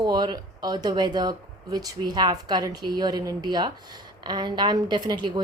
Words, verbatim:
for uh, the weather which we have currently here in India, and I'm definitely going